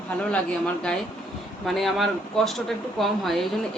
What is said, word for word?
ভালো লাগে আমার গায়ে, মানে আমার কষ্টটা একটু কম হয়, এই জন্য